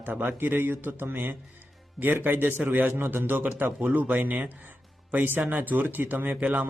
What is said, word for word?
બાકી રહ્યું તો તમે ગેરકાયદેસર વ્યાજનો ધંધો કરતા ભોલુભાઈને પૈસાના જોરથી તમે પેલા